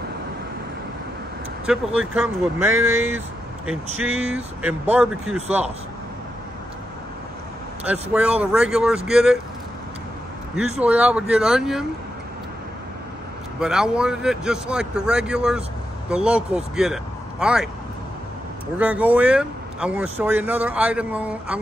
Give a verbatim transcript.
Typically comes with mayonnaise and cheese and barbecue sauce. That's the way all the regulars get it. Usually I would get onion, but I wanted it just like the regulars, the locals get it. All right, we're gonna go in. I want to show you another item on, I'm